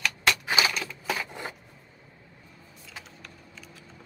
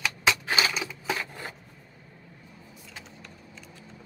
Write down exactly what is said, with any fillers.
(no speech)